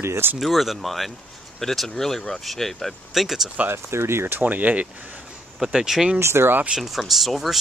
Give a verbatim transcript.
It's newer than mine, but it's in really rough shape. I think it's a five thirty or twenty-eight, but they changed their option from silver